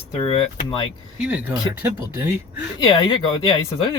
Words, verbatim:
through it and like. He didn't go to our temple, did he? Yeah, he did go. Yeah, he says I didn't